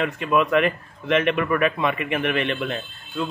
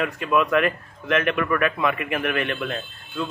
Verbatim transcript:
और उसके बहुत सारे वेल्डेबल प्रोडक्ट मार्केट के अंदर अवेलेबल हैं।